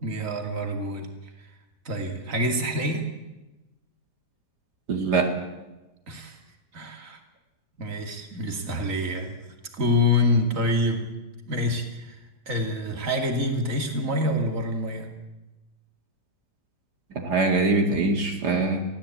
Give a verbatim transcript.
يا برجول. طيب الحاجة دي سحلية؟ لا. ماشي مش سحلية تكون. طيب ماشي. الحاجة دي بتعيش في المية ولا بره المية؟ الحاجة دي بتعيش في